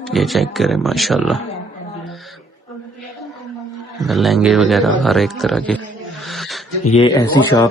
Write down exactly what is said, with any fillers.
ये चेक करें माशाल्लाह, लहंगे वगैरह हर एक तरह के। ये ऐसी शॉप